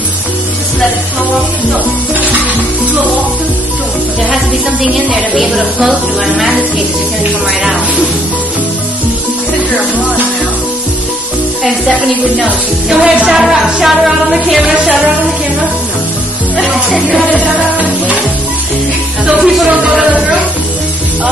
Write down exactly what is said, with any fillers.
Just let it flow off the door. Flow off the door. But there has to be something in there to be able to flow through. And in Amanda's case, it's just going to come right out. I think you're a blonde now. And Stephanie would know. Go ahead, shout her out. Shout her out on the camera. Shout her out on the camera. No. You have to shout her out on the camera. So people don't go to the room?